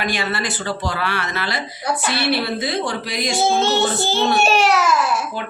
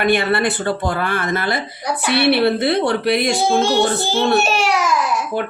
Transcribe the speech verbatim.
பணியாரம் தானே சுட போகிறோம். அதனால் சீனி வந்து ஒரு பெரிய ஸ்பூனுக்கு ஒரு ஸ்பூனு போட்டு